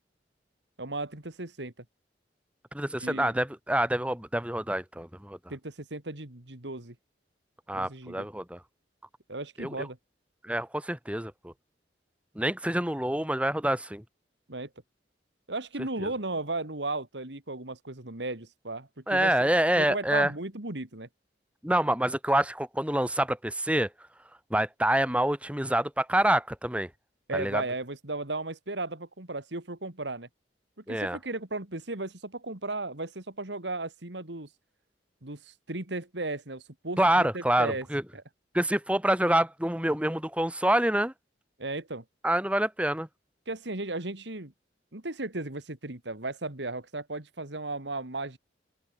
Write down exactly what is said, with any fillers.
É uma trinta sessenta trinta sessenta? Ah, de deve, ah, deve, ro- deve rodar então, deve rodar. trinta sessenta de, de doze Ah, doze pô, deve gigas. rodar. Eu acho que Eu, eu, roda. é, com certeza, pô. Nem que seja no low, mas vai rodar sim. É, então. Eu acho que no low Certeza. não, vai no alto ali com algumas coisas no médio, se pá, É, porque vai ser, o jogo é, vai estar é, é. muito bonito, né? Não, ma- mas o que eu acho que quando lançar pra P C, vai estar é mal otimizado pra caraca também. Tá É, vai, ligado? aí eu vou dar, dar uma esperada pra comprar, se eu for comprar, né? Porque se eu for É. querer comprar no P C, vai ser só pra comprar, vai ser só pra jogar acima dos, dos trinta F P S, né? O suposto Claro, trinta claro. Porque, F P S. porque se for pra jogar no meu- mesmo do console, né? É, então. Aí não vale a pena. Porque assim, a gente, a gente não tem certeza que vai ser trinta, vai saber. A Rockstar pode fazer uma, uma mágica